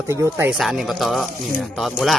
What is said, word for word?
ที่อยู่ใต้ศาลนี่บ่ต่อนี่นะต่อโบราณ